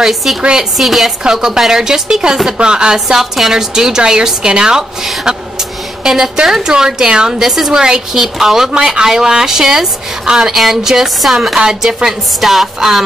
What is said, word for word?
Victoria's Secret C V S Cocoa Butter, just because the uh, self-tanners do dry your skin out. Um, In the third drawer down, this is where I keep all of my eyelashes um, and just some uh, different stuff. Um,